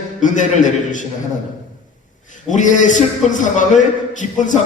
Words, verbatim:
은혜를 내려주시는 하나님, 우리의 슬픈 상황을 기쁜 상황